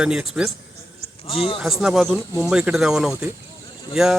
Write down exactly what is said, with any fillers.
राजधानी एक्सप्रेस जी हसनाबादहून मुंबईकडे रवाना होते. या